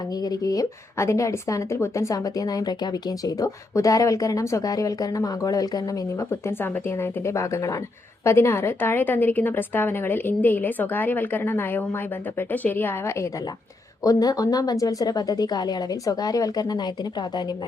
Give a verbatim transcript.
അംഗീകരിക്കുകയും അതിന്റെ അടിസ്ഥാനത്തിൽ പുത്തൻ സാമ്പത്തിക നയം പ്രഖ്യാപിക്കുകയും ചെയ്തു. ഉദാരവൽക്കരണം, സ്വകാര്യവൽക്കരണം, ആഗോളവൽക്കരണം എന്നിവ പുത്തൻ സാമ്പത്തിക നയത്തിന്റെ ഭാഗങ്ങളാണ്. പതിനാറ്. താഴെ തന്നിരിക്കുന്ന പ്രസ്താവനകളിൽ ഇന്ത്യയിലെ സ്വകാര്യവൽക്കരണ നയവുമായി ബന്ധപ്പെട്ട് ശരിയായവ ഏതല്ല? ഒന്ന്. ഒന്നാം പഞ്ചവത്സര പദ്ധതി കാലയളവിൽ സ്വകാര്യവൽക്കരണ നയത്തിന് പ്രാധാന്യം നൽകി.